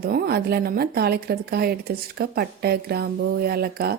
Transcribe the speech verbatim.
அதில் நம்ம தாளிக்கிறதுக்காக எடுத்து வச்சுருக்க பட்டை, கிராம்பு, ஏலக்காய்,